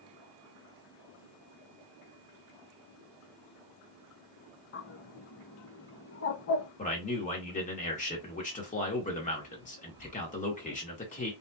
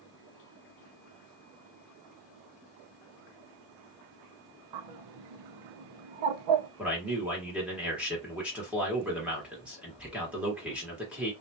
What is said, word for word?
But I knew I needed an airship in which to fly over the mountains and pick out the location of the